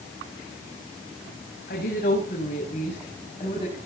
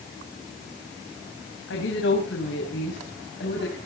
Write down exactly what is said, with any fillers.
I did it openly at least, and with a